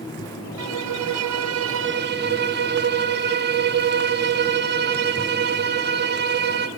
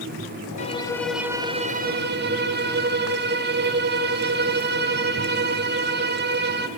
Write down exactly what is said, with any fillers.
(no speech)